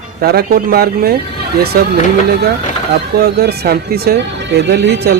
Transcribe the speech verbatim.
ताराकोट मार्ग में ये सब नहीं मिलेगा आपको। अगर शांति से पैदल ही चल